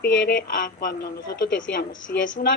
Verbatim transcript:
refiere a cuando nosotros decíamos, si es una